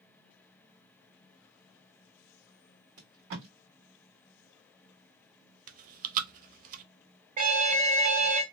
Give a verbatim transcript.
(no speech)